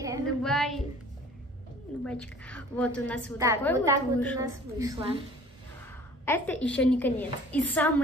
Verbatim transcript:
Дубай. Дубайчик. Вот у нас вот так, такой вот, вот так вот у нас вышло. Это еще не конец. И самое